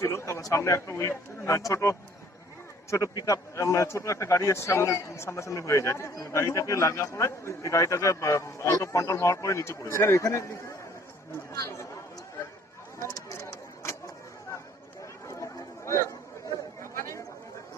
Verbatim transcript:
ছিল তখন সামনে একটা ওই ছোট ছোট পিক আপ ছোট একটা গাড়ি এসে সামনে সামনাসামনি হয়ে যায়, গাড়িটাকে লাগা পড়ে এই গাড়িটাকে আউট অফ কন্ট্রোল হওয়ার পরে নিচে পড়ে যায়। এখানে